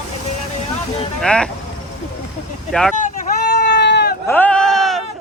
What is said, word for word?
ਹੈ